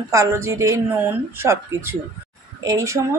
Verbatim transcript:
কালো জিরে, নুন সব কিছু এই সমস্ত